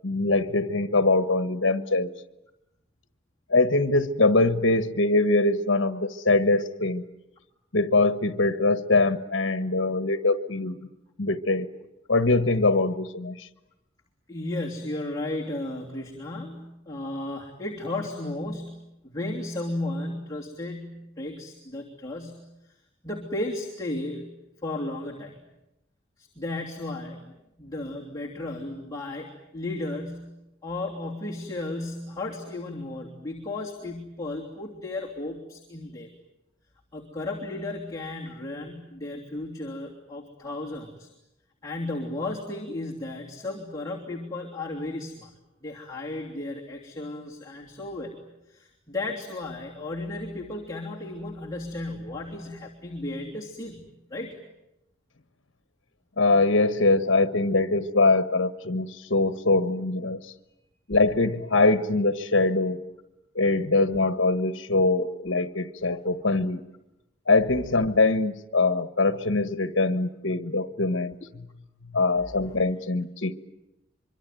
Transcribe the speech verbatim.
like they think about only themselves. I think this double-faced behavior is one of the saddest things because people trust them and uh, later feel betrayed. What do you think about this, Umesh? Yes, you're right, uh, Krishna. Uh, it hurts most when someone trusted breaks the trust. The pain stay for a longer time. That's why the betrayal by leaders or officials hurts even more because people put their hopes in them. A corrupt leader can ruin their future of thousands. And the worst thing is that some corrupt people are very smart. They hide their actions and so well. That's why ordinary people cannot even understand what is happening behind the scene, right? Uh, yes, yes, I think that is why corruption is so, so dangerous. Like it hides in the shadow. It does not always show like itself openly. I think sometimes uh, corruption is written in fake documents, uh, sometimes in cheap